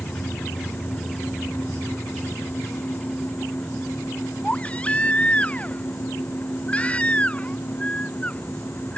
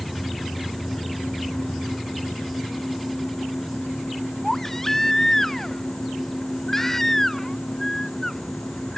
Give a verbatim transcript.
(no speech)